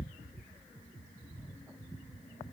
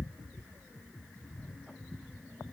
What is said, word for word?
(no speech)